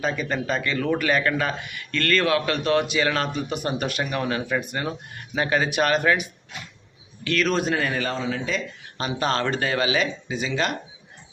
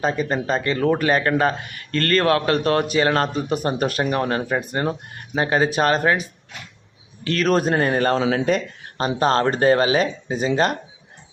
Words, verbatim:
తాకి తింటాకి లోటు లేకుండా ఇల్లి వాకులతో చీలనాతులతో సంతోషంగా ఉన్నాను ఫ్రెండ్స్. నేను నాకు అది చాలా ఫ్రెండ్స్. ఈ రోజున నేను ఎలా ఉన్నానంటే అంతా ఆవిడ దయ వల్లే. నిజంగా